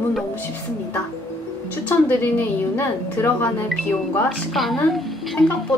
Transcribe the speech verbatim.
너무너무 쉽습니다. 추천드리는 이유는 들어가는 비용과 시간은 생각보다